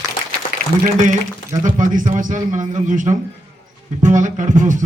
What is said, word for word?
ఎందుకంటే గత పది సంవత్సరాలు మనందరం చూసినాం, ఇప్పుడు వాళ్ళకి కడుపులో వస్తుంది.